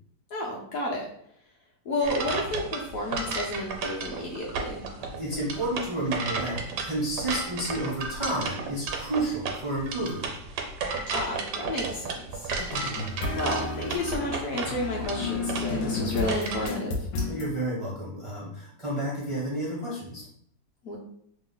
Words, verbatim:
Oh, got it. Well, what if their performance doesn't improve immediately? It's important to remember that consistency over time is crucial for improvement. Ah, that makes sense. Well, thank you so much for answering my questions today. This was really informative. You're very welcome. Um, come back if you have any other questions. Well,